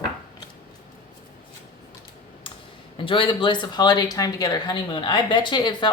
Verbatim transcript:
Enjoy the bliss of holiday time together, honeymoon. I bet you it felt